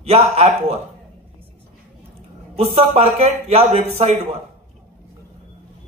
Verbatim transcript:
या ऍपवर, पुस्तक मार्केट या वेबसाईटवर